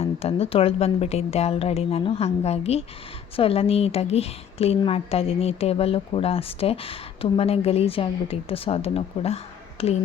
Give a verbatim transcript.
ಅಂತಂದು ತೊಳೆದು ಬಂದುಬಿಟ್ಟಿದ್ದೆ ಆಲ್ರೆಡಿ ನಾನು. ಹಾಗಾಗಿ ಸೊ ಎಲ್ಲ ನೀಟಾಗಿ ಕ್ಲೀನ್ ಮಾಡ್ತಾಯಿದ್ದೀನಿ. ಟೇಬಲ್ಲು ಕೂಡ ಅಷ್ಟೇ ತುಂಬಾ ಗಲೀಜಾಗಿಬಿಟ್ಟಿತ್ತು, ಸೊ ಅದನ್ನು ಕೂಡ ಕ್ಲೀನ್